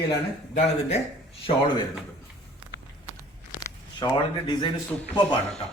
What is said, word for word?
ഇതാണ് ഇതിന്റെ ഷോൾ വരുന്നത്. ഷോളിന്റെ ഡിസൈൻ സൂപ്പറാണ് കേട്ടോ.